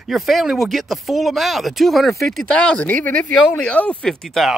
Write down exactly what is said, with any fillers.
your family will get the full amount, the two hundred fifty thousand dollars, even if you only owe fifty thousand dollars.